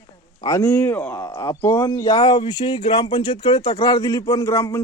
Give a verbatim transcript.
आणि आपण याविषयी ग्रामपंचायतकडे तक्रार दिली, पण ग्रामपंचायत